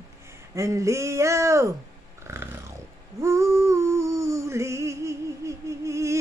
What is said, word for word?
And Leo, woo, Leo.